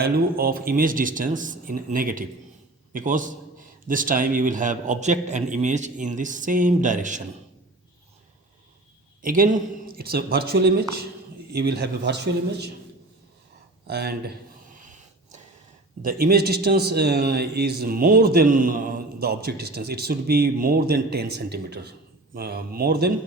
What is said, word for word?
value of image distance in negative, because this time you will have object and image in the same direction. Again, it's a virtual image. You will have a virtual image, and the image distance uh, is more than uh, the object distance. It should be more than ten centimeter, uh, more than